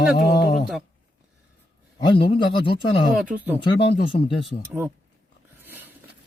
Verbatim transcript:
끝났어 노른자. 아니 노른자 아까 줬잖아. 어 줬어. 절반 줬으면 됐어. 어.